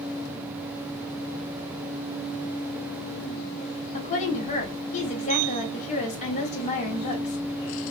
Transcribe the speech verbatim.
According to her, he is exactly like the heroes I most admire in books.